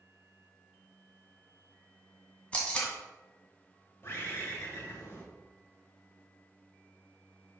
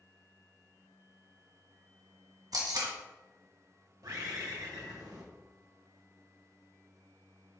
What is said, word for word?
(no speech)